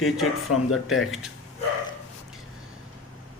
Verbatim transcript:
teach it from the text.